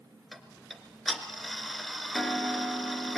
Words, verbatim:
(no speech)